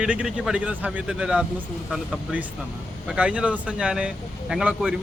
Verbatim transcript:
ഡിഗ്രിക്ക് പഠിക്കുന്ന സമയത്ത് എൻ്റെ ഒരു ആത്മസുഹൃത്താണ് തബ്രീസ് എന്നാണ്. അപ്പോൾ കഴിഞ്ഞ ദിവസം ഞാൻ ഞങ്ങളൊക്കെ ഒരുമിച്ച്